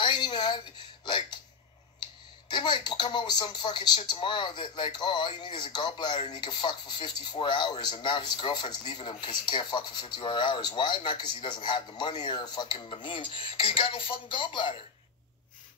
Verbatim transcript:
I ain't even had, like, they might come out with some fucking shit tomorrow that, like, oh, all you need is a gallbladder and you can fuck for fifty-four hours, and now his girlfriend's leaving him because he can't fuck for fifty-four hours. Why? Not because he doesn't have the money or fucking the means, because he got no fucking gallbladder.